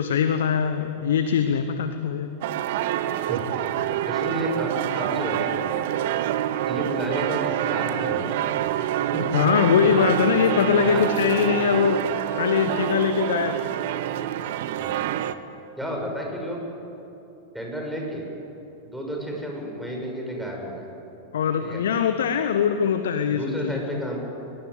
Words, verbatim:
सही बताया, ये चीज़ नहीं पता थी मुझे। हाँ वही बात है ना, ये पता लगा कुछ है ही नहीं है, वो खाली टीका लेके गया। क्या होता था कि लोग टेंडर लेके दो दो छः छः महीने के लिए गायब हो गए। और ठीक है, यहाँ होता है, रोड पर होता है ये सब। दूसरे साइड पे काम